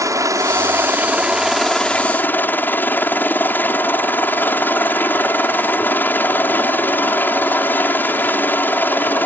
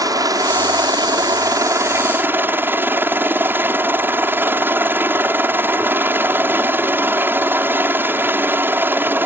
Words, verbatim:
(no speech)